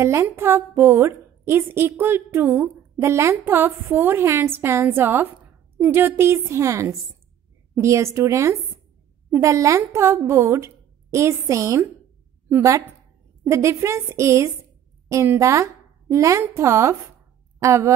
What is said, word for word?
The length of board is equal to the length of four hand spans of Jyoti's hands. Dear students, the length of board is same, but the difference is in the length of our